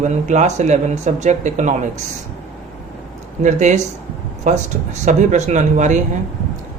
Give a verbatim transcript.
Class eleven subject economics. निर्देश first, सभी प्रश्न अनिवार्य हैं।